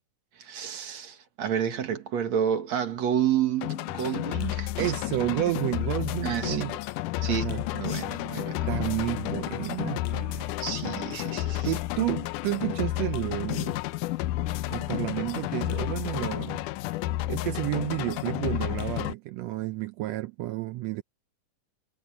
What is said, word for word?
A ver, deja recuerdo. Ah, Gold. Goldwing. Eso, Goldwing, Goldwing. Ah, sí. Sí, muy bueno. Está muy bueno. Sí, sí, sí. sí. ¿Tú, tú escuchaste el, el parlamento que hizo? Bueno, no. Es que se vio un videoclip donde hablaba de que no, es mi cuerpo, hago mi